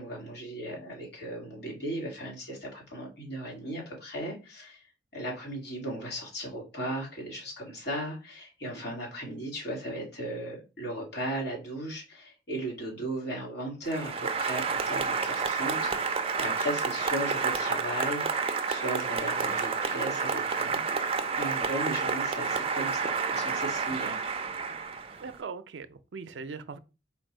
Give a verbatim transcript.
On va manger, heu, avec, heu, mon bébé, il va faire une sieste après pendant une heure et demie à peu près. L'après-midi, bon, on va sortir au parc, des choses comme ça et en fin d'après-midi, tu vois, ça va être, heu, le repas, la douche et le dodo vers vingt heures à peu près, vingt heures-vingt heures trente et après c'est soit je retravaille, soit je regarde un replay, ça dépend. Et en gros mes journées c'est assez comme ça, elles sont assez similaires. D'accord, OK. Donc oui, ça veut dire qu'en